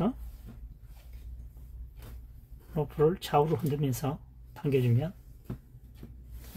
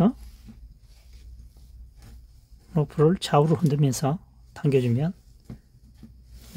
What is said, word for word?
로프를 좌우로 흔들면서 당겨주면